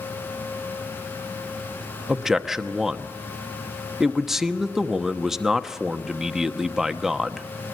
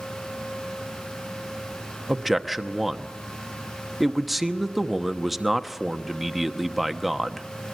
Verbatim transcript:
Objection one. It would seem that the woman was not formed immediately by God.